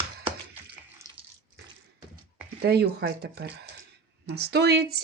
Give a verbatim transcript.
Даю, хай тепер настоїться.